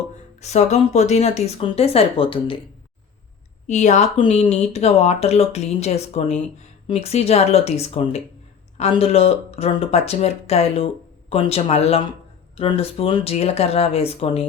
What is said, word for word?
సగం పుదీనా తీసుకుంటే సరిపోతుంది. ఈ ఆకుని నీట్గా వాటర్లో క్లీన్ చేసుకొని మిక్సీ జార్లో తీసుకోండి. అందులో రెండు పచ్చిమిరపకాయలు, కొంచెం అల్లం, రెండు స్పూన్లు జీలకర్ర వేసుకొని